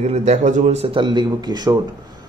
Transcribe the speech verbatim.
এগুলো দেখা যাবে সেটা লিখব কি শোড